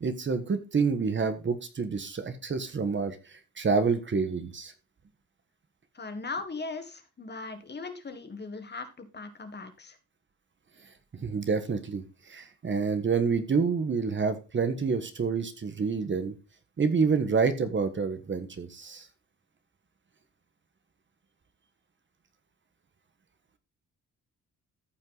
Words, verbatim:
It's a good thing we have books to distract us from our travel cravings. For now, yes, but eventually we will have to pack our bags. Definitely. And when we do, we'll have plenty of stories to read and maybe even write about our adventures.